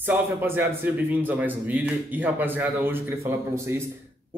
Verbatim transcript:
Salve, rapaziada, sejam bem-vindos a mais um vídeo. E rapaziada, hoje eu queria falar pra vocês